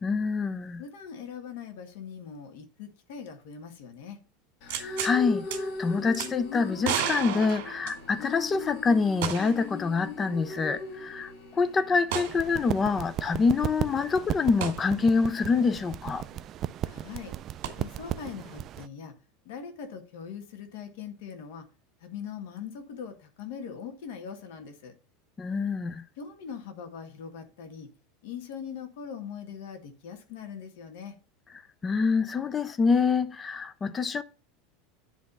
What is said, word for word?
うーん。普段選ばない場所にも行く機会が増えますよね。はい、友達と行った美術館で新しい作家に出会えたことがあったんです。こういった体験というのは旅の満足度にも関係をするんでしょうか？はい。予想外の発見や誰かと共有する体験っていうのは旅の満足度を高める大きな要素なんです。うーん。興味の幅が広がったり、印象に残る思い出ができやすくなるんですよね。うーん、そうですね。私